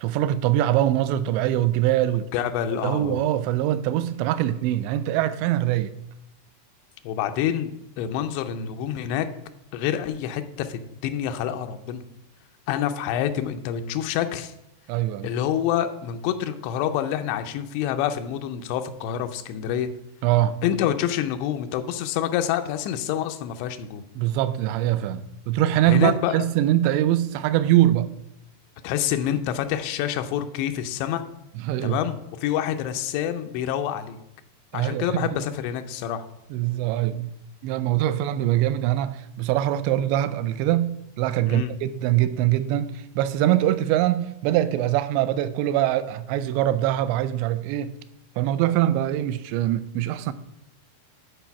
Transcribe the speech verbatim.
توفر لك الطبيعه بقى والمناظر الطبيعيه والجبال وال... جبل ده هو اه. اه فاللي هو انت بص انت معاك الاثنين، يعني انت قاعد فعلا رايق. وبعدين منظر النجوم هناك غير اي حتة في الدنيا خلقها ربنا. انا في حياتي انت بتشوف شكل ايوه ايوه. اللي هو من كتر الكهرباء اللي احنا عايشين فيها بقى في المدن، سواء في القاهرة في اسكندرية، اه انت ما بتشوفش النجوم. انت بتبص في السماء كده ساعات بتحس ان السماء اصلا ما فيهاش نجوم. بالظبط دي حقيقه فعلا. بتروح هناك بقى هناك تحس بقى ان انت ايه، بص حاجه بيور بقى. بتحس ان انت فاتح شاشة فور كيه في السماء، ايوه تمام، وفي واحد رسام بيروق عليك. عشان كده ايوه بحب اسافر هناك الصراحة. ازاي. لا الموضوع فعلا بيبقى جامد، يعني انا بصراحه رحت برضه دهب قبل كده، لا كانت جميله امم جدا جدا جدا. بس زي ما انت قلت فعلا بدات تبقى زحمه، بدات كله بقى عاي- عايز يجرب دهب، عايز مش عارف ايه. فالموضوع فعلا بقى ايه، مش مش احسن.